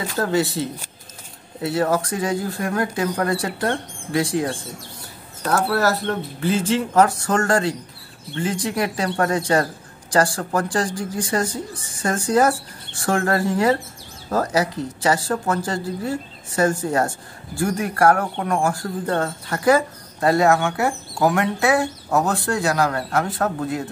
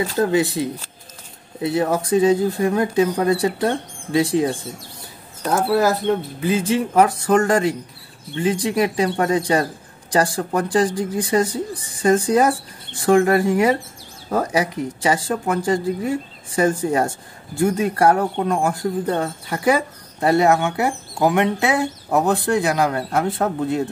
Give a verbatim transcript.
এটা বেশি, এই যে অক্সিডাইজিং ফ্লেমের টেম্পারেচারটা বেশি আছে। তারপরে আসলো ব্লিচিং আর সোল্ডারিং। ব্লিচিংয়ের টেম্পারেচার চারশো পঞ্চাশ ডিগ্রি সেলসিয়াস, সোল্ডারিংয়ের একই চারশো পঞ্চাশ ডিগ্রি সেলসিয়াস। যদি কারো কোনো অসুবিধা থাকে তাহলে আমাকে কমেন্টে অবশ্যই জানাবেন, আমি সব বুঝিয়ে দেব।